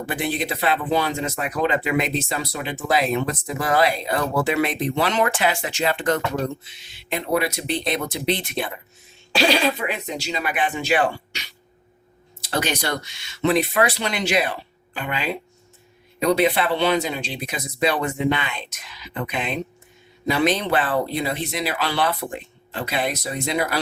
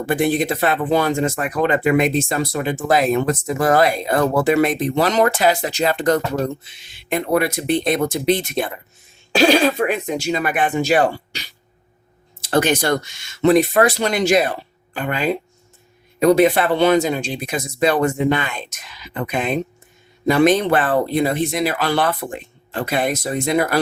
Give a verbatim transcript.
But then you get the five of wands and it's like, hold up, there may be some sort of delay. And what's the delay? Oh, well, there may be one more test that you have to go through in order to be able to be together. For instance, you know, my guy's in jail. Okay, so when he first went in jail, all right, it would be a five of wands energy because his bail was denied. Okay. Now, meanwhile, you know, he's in there unlawfully. Okay, so he's in there unlawfully.